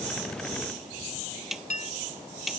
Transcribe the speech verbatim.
(no speech)